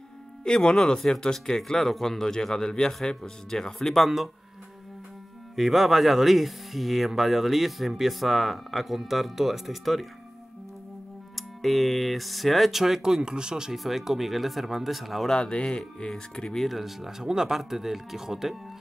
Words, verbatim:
Y bueno, lo cierto es que, claro, cuando llega del viaje, pues llega flipando. Y va a Valladolid, y en Valladolid empieza a contar toda esta historia. Eh, se ha hecho eco, incluso se hizo eco Miguel de Cervantes a la hora de eh, escribir la segunda parte del Quijote,